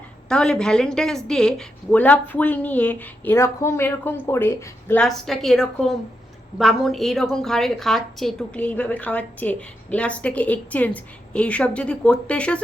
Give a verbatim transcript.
তাহলে Valentine's day গোলাপ ফুল নিয়ে এরকম এরকম করে গ্লাসটাকে এরকম বামন এইরকম খাওয়াচ্ছে, টুকলি এইভাবে খাওয়াচ্ছে, গ্লাসটাকে এক্সচেঞ্জ এইসব যদি করতে এসে